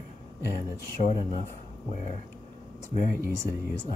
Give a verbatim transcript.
and it's short enough where it's very easy to use.